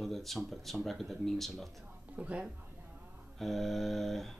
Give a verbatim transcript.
That's some some record that means a lot. Okay. Uh,